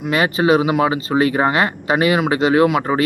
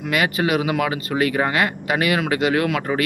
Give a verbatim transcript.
மேட்ச்ல இருந்த மாடுன்னு சொல்லிக்கிறாங்க. தனியார் மடுக்கலையோ மற்றபடி